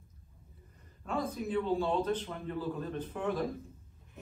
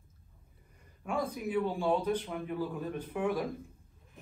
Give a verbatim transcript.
Another thing you will notice when you look a little bit further